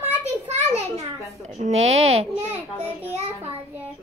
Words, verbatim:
Ma ti fa le nasse? Ναι. Ναι, παιδιά φάζε.